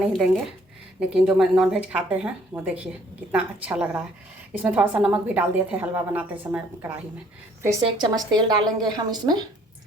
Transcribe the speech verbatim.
नहीं देंगे, लेकिन जो नॉन वेज खाते हैं वो देखिए कितना अच्छा लग रहा है। इसमें थोड़ा सा नमक भी डाल दिए थे हलवा बनाते समय कढ़ाई में। फिर से एक चम्मच तेल डालेंगे हम इसमें